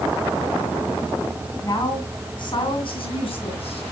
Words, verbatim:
Now, silence is useless.